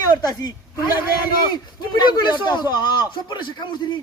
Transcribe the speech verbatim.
করতাছি তোমরা যে আনো তুমি ভিডিও কইছো সব পরে সে কামড় দিনি